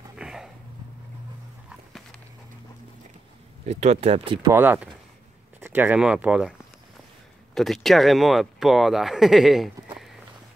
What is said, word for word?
Et toi, t'es un petit panda. T'es carrément un panda. Toi, t'es carrément un panda.